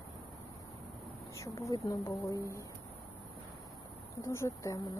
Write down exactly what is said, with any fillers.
щоб видно було її. Дуже темно.